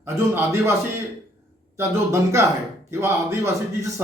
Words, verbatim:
अजून आदिवासीचा जो दणका आहे किंवा आदिवासीची जी